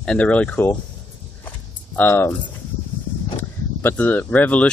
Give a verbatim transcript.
and they're really cool. Um, but the Revolution